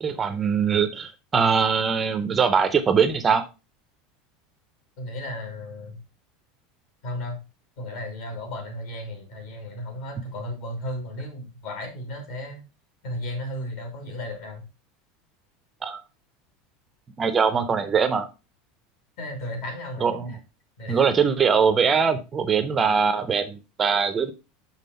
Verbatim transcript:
Thế còn uh, do vải chưa phổ biến thì sao? Tôi nghĩ là không đâu. Tôi nghĩ là do gỗ bền lên thời gian thì thời gian thì nó không hết, còn hư còn hư, còn nếu vải thì nó sẽ cái thời gian nó hư thì đâu có giữ lại được đâu. Ngay cho ông câu này dễ mà. Thế nên tôi đã thắng ông rồi. Gỗ, Để gỗ là chất liệu vẽ phổ biến và bền và giữ